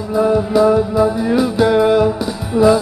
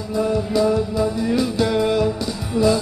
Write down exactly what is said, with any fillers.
Love, love, love you, girl. Love